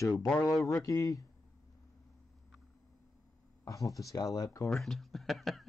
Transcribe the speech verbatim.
Joe Barlow rookie. I want the Skylab card.